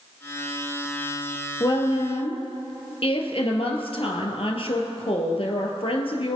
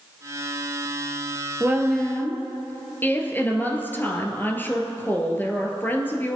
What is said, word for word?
Well, ma'am, if in a month's time I'm short of coal, there are friends of yours